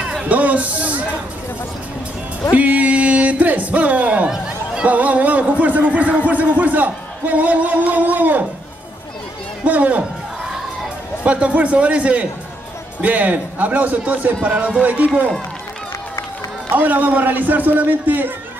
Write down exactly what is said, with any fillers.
dos y tres. ¡Vamos! Vamos, vamos, vamos, con fuerza, con fuerza, con fuerza, con fuerza. Vamos, vamos, vamos, vamos, vamos. Vamos. Falta fuerza, parece. Bien, aplauso entonces para los dos equipos. Ahora vamos a realizar solamente